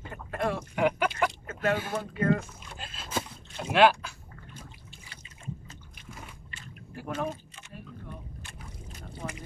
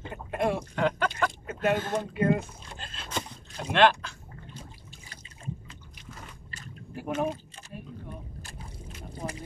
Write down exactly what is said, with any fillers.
Kedal ko bang kills? Nga. Hindi ko na.